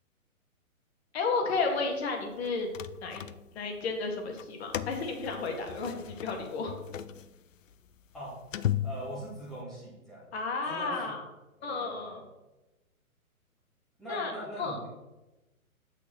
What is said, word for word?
哎，我可以问一下你是哪一哪一间的什么系吗？还是你不想回答？没关系，不要理我。哦，呃，我是资工系这样，资工系，啊，对对对。嗯，那那那嗯，你